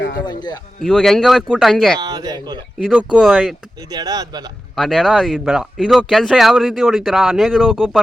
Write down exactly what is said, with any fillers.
ಇವಾಗ ಹೆಂಗವೆ ಕೂಟ ಹಂಗೆ. ಇದು ಅದು ಎಡ ಇದು ಬಲ. ಇದು ಕೆಲಸ ಯಾವ ರೀತಿ ಹೊಡಿತೀರಾ? ನೇಗಿಲು ಕೂಪ